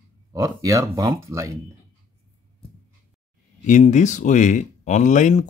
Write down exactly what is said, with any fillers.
or air bump line. In this way, online